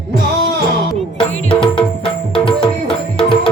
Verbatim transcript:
(no speech)